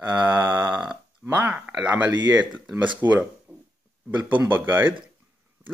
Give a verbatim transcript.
مع العمليات المذكورة بالبومبا جايد